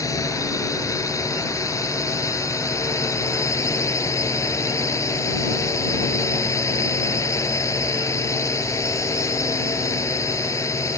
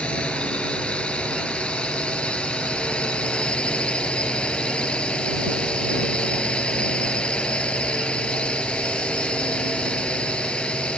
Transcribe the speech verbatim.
(no speech)